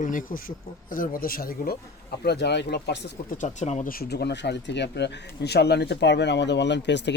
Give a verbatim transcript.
নিখুঁত সূক্ষ্মের মধ্যে শাড়িগুলো আপনারা যারা এগুলো পারচেস করতে চাচ্ছেন আমাদের সূর্যকন্যা শাড়ি থেকে আপনারা ইনশাআল্লাহ নিতে পারবেন আমাদের অনলাইন পেজ থেকে।